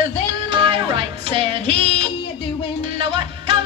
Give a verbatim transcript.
Within my right, said he, doing what